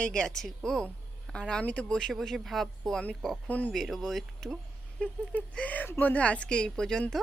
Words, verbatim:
গেছে গো। আর আমি তো বসে বসে ভাববো আমি কখন বেরোবো একটু। বন্ধু আজকে এই পর্যন্ত।